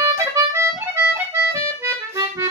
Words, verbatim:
(no speech)